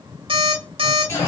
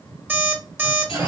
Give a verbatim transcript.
(no speech)